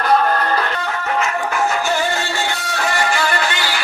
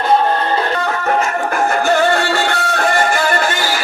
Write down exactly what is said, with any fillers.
(no speech)